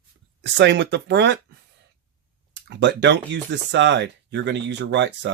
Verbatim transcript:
Same with the front, but don't use this side. You're going to use your right side.